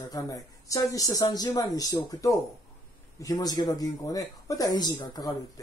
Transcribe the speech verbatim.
わかんない。チャージしてさんじゅうまんにしておくと、紐付けの銀行ね、またエンジンがかかるって。